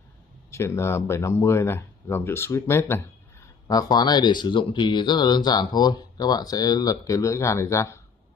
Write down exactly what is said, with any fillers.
trên uh, bảy năm mươi này, dòng chữ Swissmade này. À, khóa này để sử dụng thì rất là đơn giản thôi, các bạn sẽ lật cái lưỡi gà này ra,